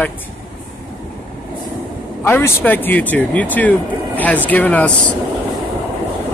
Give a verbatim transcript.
I respect YouTube. YouTube has given us